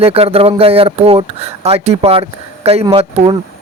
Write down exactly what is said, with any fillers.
लेकर Darbhanga airport, I T park कई महत्वपूर्ण